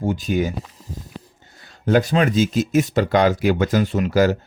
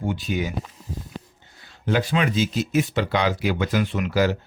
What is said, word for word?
पूछिए। लक्ष्मण जी की इस प्रकार के वचन सुनकर